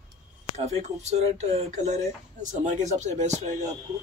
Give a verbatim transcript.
काफ़ी खूबसूरत कलर है, समर के हिसाब से बेस्ट रहेगा आपको।